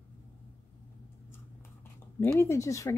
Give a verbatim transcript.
Maybe they just forgot.